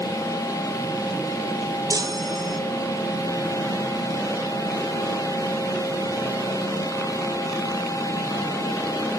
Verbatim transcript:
(no speech)